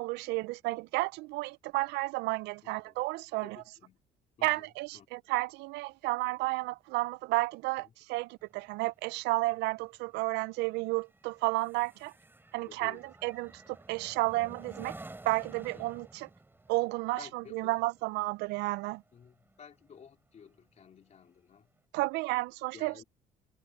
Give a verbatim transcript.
olur şehir dışına git. Gerçi bu ihtimal her zaman geçerli. Doğru söylüyorsun. Yani eş, e, tercihini eşyalardan yana kullanması belki de şey gibidir. Hani hep eşyalı evlerde oturup öğrenci evi, yurttu falan derken hani kendim evim tutup eşyalarımı dizmek belki de bir onun için olgunlaşma, büyüme basamağıdır yani. Belki bir oh diyordur kendi kendine. Tabii yani sonuçta hep